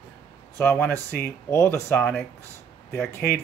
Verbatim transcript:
So I want to see all the Sonics, the arcade